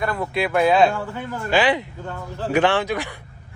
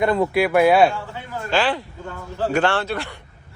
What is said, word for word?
ਕਰ ਮੁੱਕੇ ਪਏ ਐ ਹੈ ਗੋਦਾਮ ਚ